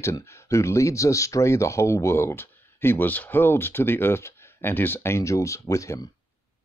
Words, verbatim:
Satan, who leads astray the whole world. He was hurled to the earth, and his angels with him.